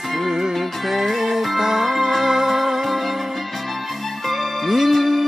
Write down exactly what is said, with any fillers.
けたみんな